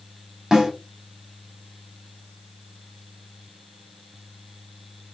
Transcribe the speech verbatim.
(no speech)